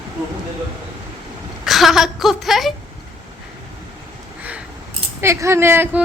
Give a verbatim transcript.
কাক কোথায়? এখানে এখন